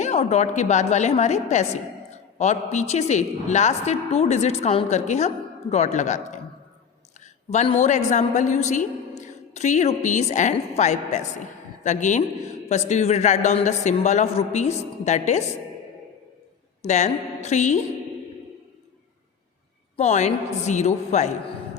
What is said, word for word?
और डॉट के बाद वाले हमारे पैसे, और पीछे से लास्ट से टू डिजिट्स काउंट करके हम डॉट लगाते हैं। One more example you see, three rupees and five पैसे। Again first we will write down the symbol of rupees, that is then three point zero five.